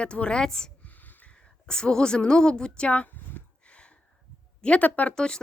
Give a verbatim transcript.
творець свого земного буття. Я тепер точно